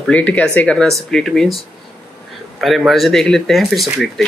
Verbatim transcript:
Split कैसे करना है? स्प्लिट मीन्स पहले मर्ज देख लेते हैं फिर स्प्लिट देख